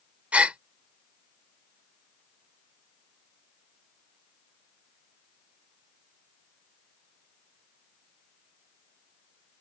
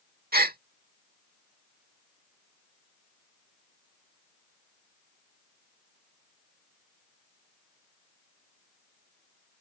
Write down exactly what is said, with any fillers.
(no speech)